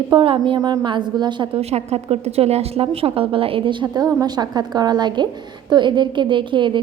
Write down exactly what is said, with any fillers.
এরপর আমি আমার মাছগুলোর সাথেও সাক্ষাৎ করতে চলে আসলাম। সকালবেলা এদের সাথেও আমার সাক্ষাৎ করা লাগে, তো এদেরকে দেখে এদের